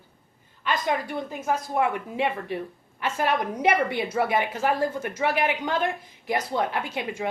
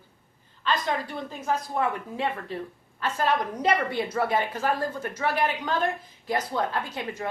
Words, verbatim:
I started doing things I swore I would never do. I said I would never be a drug addict because I lived with a drug addict mother. Guess what? I became a drug